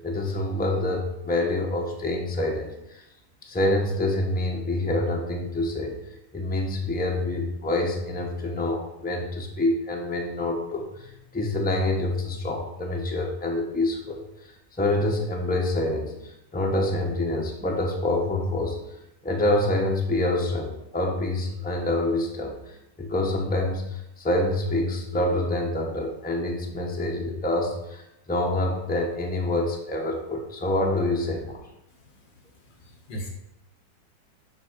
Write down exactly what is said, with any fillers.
Let us remember the value of staying silent. Silence doesn't mean we have nothing to say. It means we are wi- wise enough to know when to speak and when not to. It is the language of the strong, the mature, and the peaceful. So let us embrace silence, not as emptiness, but as powerful force. Let our silence be our strength, our peace, and our wisdom. Because sometimes silence speaks louder than thunder, and its message lasts longer than any words ever could. So, what do you say more? Yes.